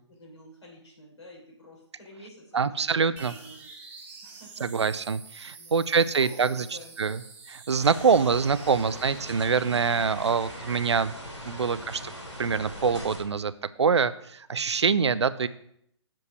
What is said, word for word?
Это меланхоличное, да, и ты просто три месяца Абсолютно. Согласен. Получается и так Да. зачастую. Знакомо, знакомо. Знаете, наверное, а, вот у меня было, кажется, примерно полгода назад такое ощущение, да, то